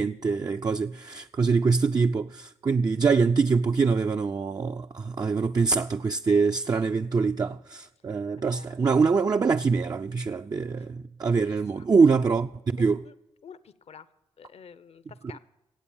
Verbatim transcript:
e cose, cose di questo tipo. Quindi già gli antichi un pochino avevano, avevano pensato a queste strane eventualità. Eh, però stai, una, una- una bella chimera mi piacerebbe avere nel mondo. Una però, di più. Un- una piccola, ehm, tasca.